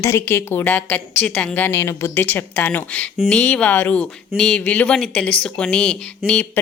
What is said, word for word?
అందరికీ కూడా ఖచ్చితంగా నేను బుద్ధి చెప్తాను. నీ వారు నీ విలువని తెలుసుకొని నీ